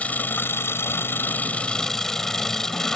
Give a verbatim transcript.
(no speech)